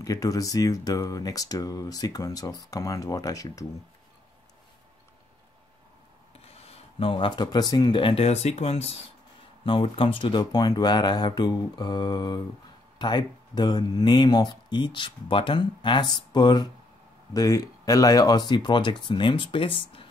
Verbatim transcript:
get to receive the next uh, sequence of commands what I should do. Now after pressing the entire sequence, now it comes to the point where I have to uh, type the name of each button as per the L I R C project's namespace.